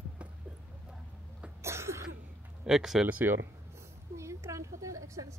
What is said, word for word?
Excelsior. Niin, Grand Hotel Excelsior.